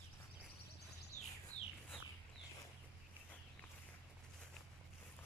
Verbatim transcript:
(no speech)